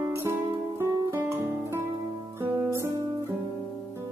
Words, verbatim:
(no speech)